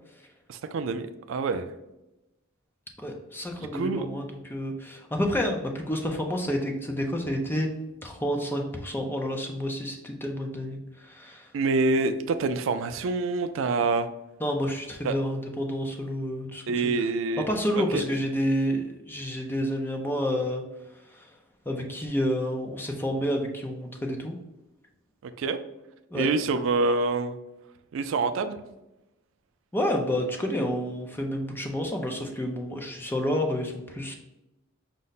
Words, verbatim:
cinquante demi. Ah ouais. Ouais, Du cinquante demi par coup, mois. Donc, euh, à peu près, hein, ma plus grosse performance, ça a été, cette déco, ça a été trente-cinq pour cent. Oh là là, ce mois-ci, c'était tellement une dinguerie. mais toi, t'as une formation, t'as... Non, moi, je suis trader t'as- indépendant, solo, euh, tout ce que tu veux. Enfin, pas Et... solo, Ok. parce que j'ai des, j'ai des amis à moi euh, avec qui euh, on s'est formé, avec qui on trade et tout. Ok. Et Ouais. eux, sur... euh, eux, ils sont rentables? Ouais, bah, tu connais, on fait même bout de chemin ensemble, hein, sauf que, bon, moi, je suis sur l'or, eux, ils sont plus